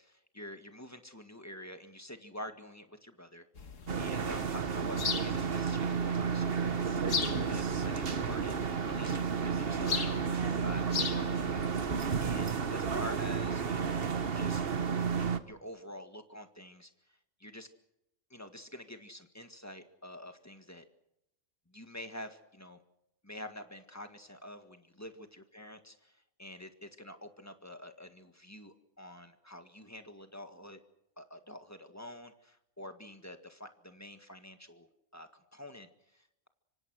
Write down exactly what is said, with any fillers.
you're you're moving to a new area, and you said you are doing it with your brother. And um, how, how was it like? Did this change your experience with living apart, at least with with your sister? Uh, and as far as you know, just your overall look on things, you're just you know this is going to give you some insight uh, of things that you may have you know may have not been cognizant of when you lived with your parents, and it, it's going to open up a, a, a new view on how you handle adulthood uh, adulthood alone, or being the the, fi- the main financial uh, component